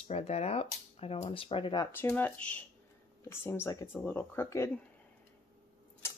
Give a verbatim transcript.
spread that out. I don't want to spread it out too much. This seems like it's a little crooked.